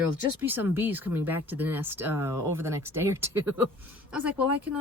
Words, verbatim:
There'll just be some bees coming back to the nest uh, over the next day or two. I was like, well, I can